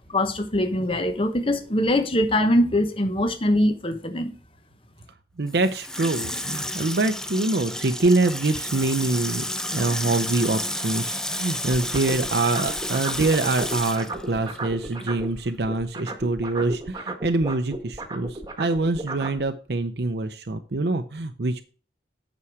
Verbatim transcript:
cost of living very low because village retirement feels emotionally fulfilling. That's true. But you know, city life gives many uh, hobby options. Uh, there are uh, there are art classes, gyms, dance studios, and music schools. I once joined a painting workshop. You know, which